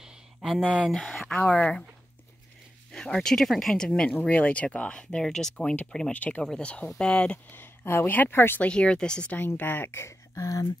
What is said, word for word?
And then our, our two different kinds of mint really took off. They're just going to pretty much take over this whole bed. Uh, we had parsley here. This is dying back. Um,